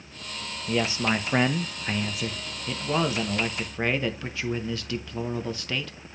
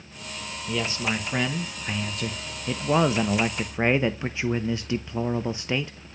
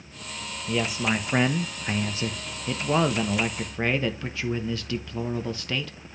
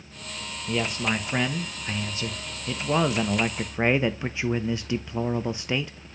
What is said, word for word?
"Yes, my friend," I answered, "it was an electric ray that put you in this deplorable state.